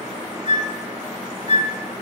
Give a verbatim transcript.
(no speech)